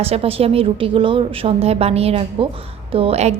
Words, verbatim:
পাশাপাশি আমি রুটিগুলো সন্ধ্যায় বানিয়ে রাখবো। তো এক